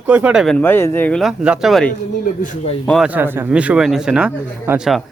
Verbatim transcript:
কই পাঠাবেন ভাই এই যে এগুলো যাত্রাবাড়ি? ও আচ্ছা আচ্ছা মিশু ভাই নিচ্ছে না? আচ্ছা